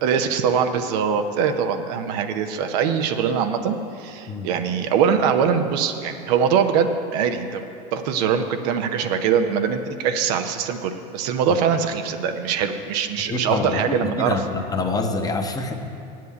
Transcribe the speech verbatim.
الethics طبعًا بالضبط، أيوه طبعًا أهم حاجة ديّة ف في أي شغلانة عامةً، إمم. يعني أولًا أولًا بُص يعني هو الموضوع بجد عادي أنت بضغطة زرار ممكن تعمل حاجة شبه كده ما دام أنت ليك access على السيستم كله، بس الموضوع فعلًا سخيف صدّقني مش حلو، مش مش مش أفضل آه، حاجة لمّا أكيد تعرف أنا أنا باهزر يا عم.